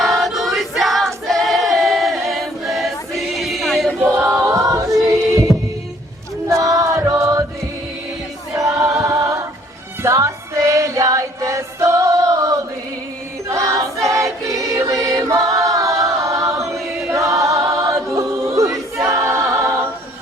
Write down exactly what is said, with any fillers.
Радуйся, земле, Син Божий народився, застеляйте столи та все килимами.